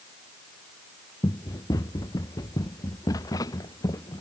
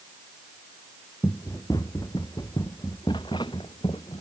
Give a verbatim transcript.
(no speech)